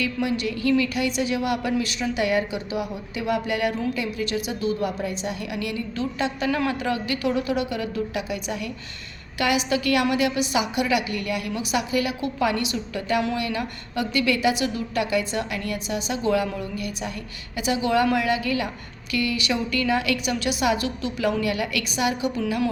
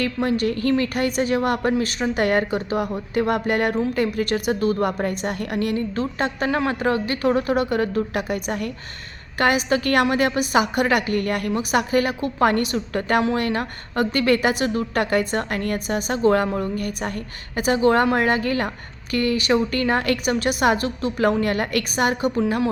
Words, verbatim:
Tip म्हणजे ही मिठाईचं जेव्हा आपण मिश्रण तयार करतो आहोत तेव्हा आपल्याला रूम टेम्परेचरचं दूध वापरायचं आहे आणि आणि दूध टाकताना मात्र अगदी थोडं थोडं करत दूध टाकायचं आहे. काय असतं की यामध्ये आपण साखर टाकलेली आहे, मग साखरेला खूप पाणी सुटतं, त्यामुळे ना अगदी बेताचं दूध टाकायचं आणि याचा असा गोळा मळून घ्यायचा आहे. याचा गोळा मळला गेला की शेवटी ना एक चमचा साजूक तूप लावून याला एकसारखं पुन्हा